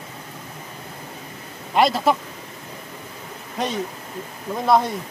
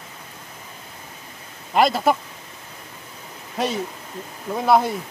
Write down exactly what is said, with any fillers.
Ay, tatok. Hey, lumin lahi.